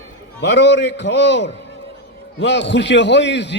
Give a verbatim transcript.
برای کار و خوشحال